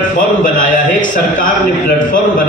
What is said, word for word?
platform बनाया है, एक सरकार ने प्लेटफॉर्म बनाया